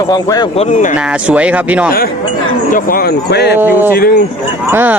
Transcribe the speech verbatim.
เจ้าของควายคนน่ะหน้าสวยครับพี่น้องเจ้าของควายผิวสีนึง